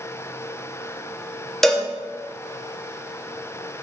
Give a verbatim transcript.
(no speech)